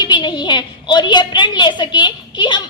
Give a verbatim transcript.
भी नहीं है और ये प्रण ले सके कि हम